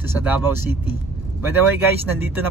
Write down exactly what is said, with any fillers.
sa Davao City. By the way guys, nandito na